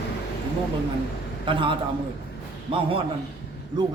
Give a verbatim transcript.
มองเบิ่งมันตันหาตามมือมาฮอดนั่นลูก